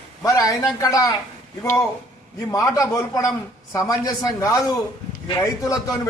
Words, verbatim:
మరి అయినాకడ ఇగో ఈ మాట బోల్పడం సమంజసం కాదు. రైతులతో